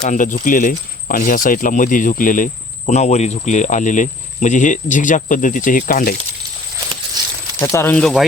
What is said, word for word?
कांड झुकलेलं आहे आणि ह्या साईडला मध्ये झुकलेलं आहे, पुन्हा वरी झुकले आलेले, म्हणजे हे झिगझॅग पद्धतीचे हे कांड आहे. ह्याचा रंग व्हाईट